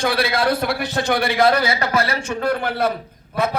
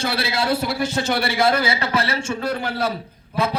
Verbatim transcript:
చౌదరి గారు, శివకృష్ణ చౌదరి గారు, వేటపాలెం, చుండూరు మండలం.